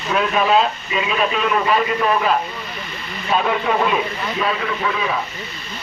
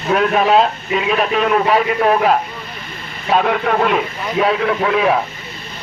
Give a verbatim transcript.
जो झाला देणगीसाठी येऊन उभा तिथं होगा सागर चौगुले या इकडे फोन या